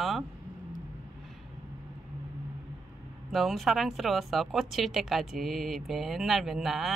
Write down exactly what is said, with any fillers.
어? 너무 사랑스러웠어. 꽃 질 때까지 맨날 맨날